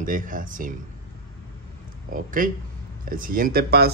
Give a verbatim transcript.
bandeja SIM. Ok, el siguiente paso